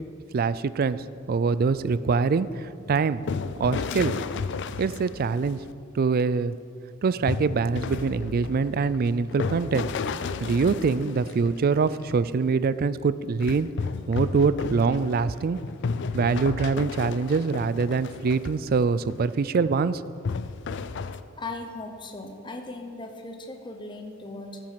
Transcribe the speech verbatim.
flashy trends over those requiring time or skill. It's a challenge to uh, to strike a balance between engagement and meaningful content. Do you think the future of social media trends could lean more toward long-lasting, value-driven challenges rather than fleeting, so superficial ones? I hope so. I think the future could lean towards